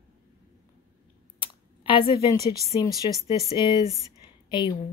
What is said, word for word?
As a vintage seamstress, this is a